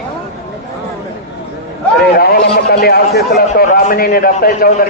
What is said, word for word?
శ్రీ రావులమ్మ తల్లి ఆశీస్సులతో రామినేని రత్తయ్య చౌదరి